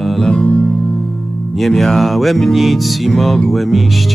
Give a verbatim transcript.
Nie miałem nic i mogłem iść